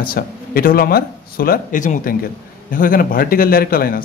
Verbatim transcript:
আচ্ছা, এটা হলো আমার সোলার এজিমুথ অ্যাঙ্গেল। দেখো এখানে ভার্টিক্যালি আরেকটা লাইন আছে।